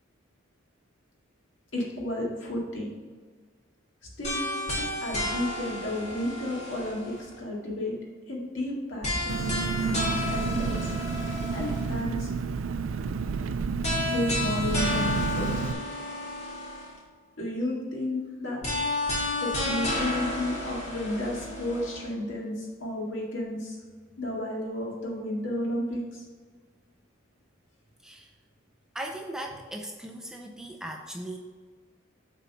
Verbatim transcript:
equal footing. Still, I think that the Winter Olympics cultivate a deep passion among athletes and fans who follow them closely. Do you think that the continuity of winter sports strengthens or weakens the value of the Winter Olympics? I think that exclusivity actually